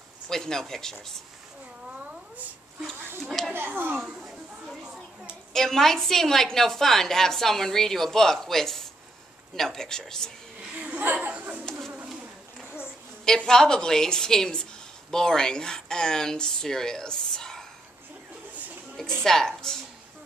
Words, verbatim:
with no pictures. It might seem like no fun to have someone read you a book with no pictures. It probably seems boring and serious. Except